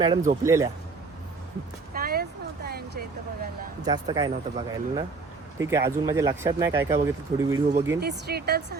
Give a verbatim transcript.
Madam झोपलेल्या. कायच नव्हतं यांच्या इथं बघायला. जास्त काय नव्हतं बघायला ना. ठीक आहे, अजून माझ्या लक्षात नाही काय काय बघितलं, थोडी व्हिडिओ बघीन. ती स्ट्रीटच